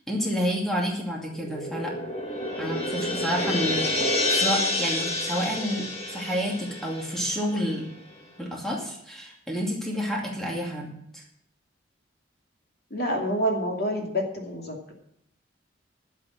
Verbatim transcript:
انت اللي هيجوا عليكي بعد كده، فلا انا مبسوطش بصراحة ان سواء يعني سواء في حياتك او في الشغل بالاخص ان انت تسيبي حقك لاي حد. لا، هو الموضوع يتبت بمذاكرة.